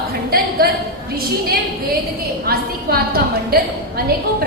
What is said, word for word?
खंडन कर ऋषि ने वेद के आस्तिकवाद का मंडन अनेकों